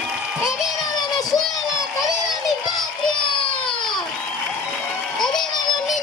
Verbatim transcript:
¡Que viva Venezuela! ¡Que viva mi patria!